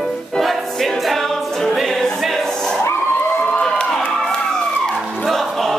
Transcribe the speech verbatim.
Let's get down to business.